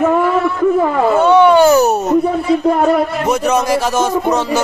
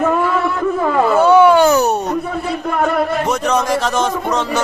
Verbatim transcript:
সুজন কিন্তু আরো বজরং একাদশ পুরন্দর